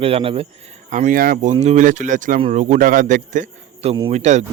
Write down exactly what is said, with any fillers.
জানাবে। আমি আর বন্ধু মিলে চলে যাচ্ছিলাম রঘু ডাকাত দেখতে। তো মুভিটা